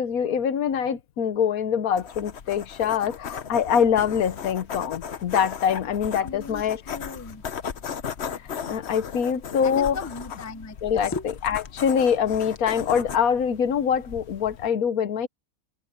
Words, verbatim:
you. Even when I go in the bathroom to take showers, I, I love listening songs. That time, I mean, that is my. Uh, I feel That is so the me time, I guess. relaxing. Actually, a me time, or or you know what what I do when my